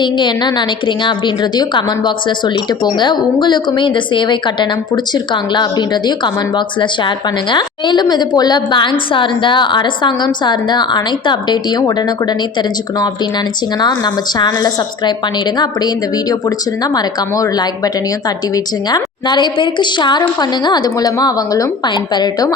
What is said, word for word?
நீங்கள் என்ன நினைக்கிறீங்க அப்படின்றதையும் கமெண்ட் பாக்ஸில் சொல்லிட்டு போங்க. உங்களுக்குமே இந்த சேவை கட்டணம் பிடிச்சிருக்காங்களா அப்படின்றதையும் கமெண்ட் பாக்ஸில் ஷேர் பண்ணுங்கள். மேலும் இது போல் பேங்க் சார்ந்த அரசாங்கம் சார்ந்த அனைத்து அப்டேட்டையும் உடனுக்குடனே தெரிஞ்சுக்கணும் அப்படின்னு நினச்சிங்கன்னா நம்ம சேனலை சப்ஸ்கிரைப் பண்ணிவிடுங்க. அப்படியே இந்த வீடியோ பிடிச்சிருந்தா மறக்காமல் ஒரு லைக் பட்டனையும் தட்டி வச்சுங்க. நிறைய பேருக்கு ஷேரும் பண்ணுங்கள். அது மூலமாக அவங்களும் பயன்பெறட்டும்.